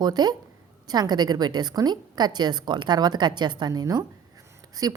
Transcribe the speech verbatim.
పోతే చంక దగ్గర పెట్టేసుకొని కట్ చేసుకోవాలి. తర్వాత కట్ చేస్తాను నేను.